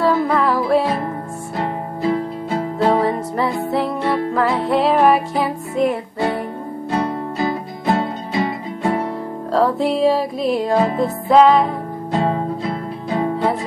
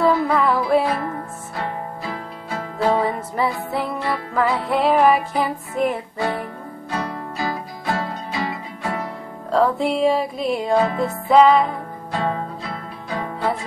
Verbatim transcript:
my wings, the wind's messing up my hair, I can't see a thing. All the ugly, all the sad